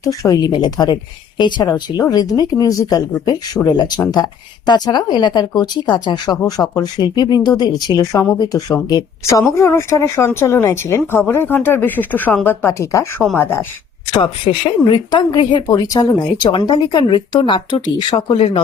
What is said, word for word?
শৈলী মেলে ধরেন। এছাড়াও ছিল রিদমিক মিউজিক্যাল গ্রুপের সুরেলা সন্ধ্যা। তাছাড়াও এলাকার কচি কাঁচা সহ সকল শিল্পীবৃন্দদের ছিল সমবেত সঙ্গীত। সমগ্র অনুষ্ঠানের সঞ্চালনায় ছিলেন খবরের ঘণ্টার বিশিষ্ট সংবাদ পাঠিকা সোমা দাস। সবশেষে নৃত্যাঙ্গৃহের পরিচালনায় চণ্ডালিকা নৃত্য নাট্যটি সকলের